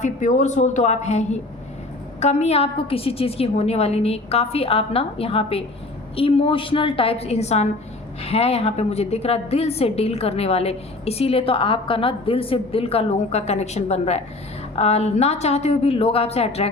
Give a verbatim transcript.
फिर pure soul तो आप हैं ही, कमी आपको किसी चीज़ की होने वाली नहीं। काफ़ी आप ना यहाँ पे इमोशनल टाइप्स इंसान है, यहाँ पे मुझे दिख रहा है, दिल से डील करने वाले, इसीलिए तो आपका ना दिल से दिल का लोगों का कनेक्शन बन रहा है। आ, ना चाहते हुए भी लोग आपसे अट्रैक्ट